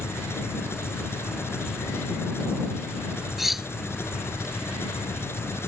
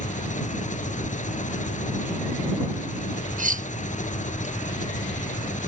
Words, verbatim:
(no speech)